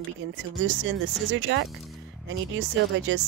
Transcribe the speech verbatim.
begin to loosen the scissor jack, and you do so by just